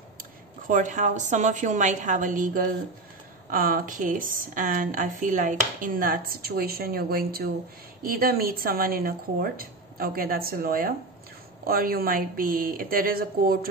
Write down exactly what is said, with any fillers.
courthouse. Some of you might have a legal uh, case, and I feel like in that situation you're going to either meet someone in a court, okay, that's a lawyer, or you might be, if there is a court